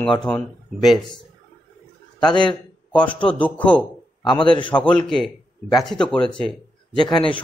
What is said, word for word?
সংগঠন বেশ। তাদের কষ্ট দুঃখ আমাদের সকলকে ব্যথিত করেছে, যেখানে